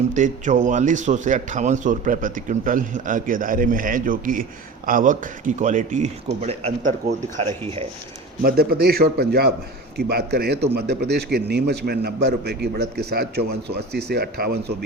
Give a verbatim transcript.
कीमतें चौवालीस सौ से अट्ठावन सौ रुपये प्रति क्विंटल के दायरे में है, जो कि आवक की क्वालिटी को बड़े अंतर को दिखा रही है। मध्य प्रदेश और पंजाब की बात करें तो मध्य प्रदेश के नीमच में नब्बे रुपये की बढ़त के साथ चौवन सौ अस्सी से अट्ठावन सौ